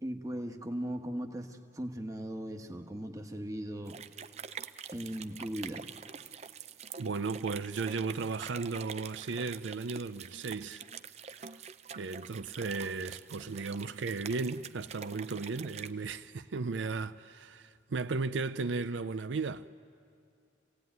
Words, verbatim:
Y pues, ¿cómo, cómo te has funcionado eso? ¿Cómo te ha servido en tu vida? Bueno, pues yo llevo trabajando así desde el año dos mil seis. Entonces, pues digamos que bien, hasta el momento bien. Eh, me, me, ha, me ha permitido tener una buena vida.